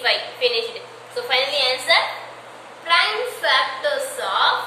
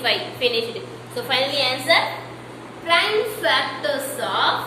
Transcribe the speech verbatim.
Right, finished. So finally answer, prime factors of